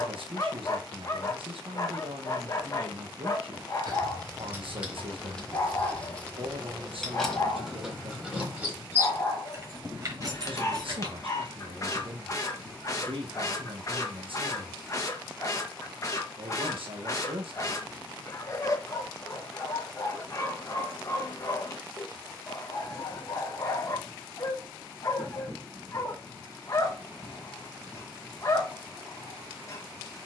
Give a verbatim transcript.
The species I can get is founded on main virtue on services or on some particular purpose. As a result, three thousand and hundred and seven. Or once I was first.